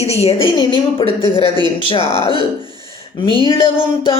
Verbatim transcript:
இது எதை நினைவுபடுத்துகிறது என்றால், மீளவும் தான்